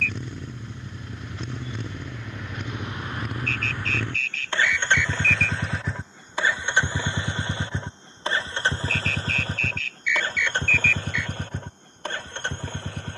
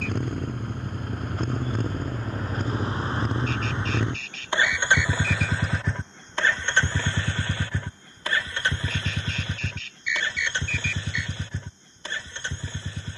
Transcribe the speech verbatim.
(no speech)